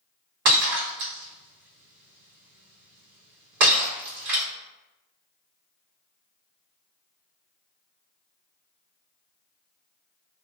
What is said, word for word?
(no speech)